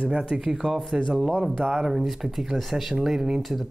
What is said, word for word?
About to kick off. There's a lot of data in this particular session leading into the